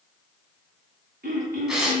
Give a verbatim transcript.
(no speech)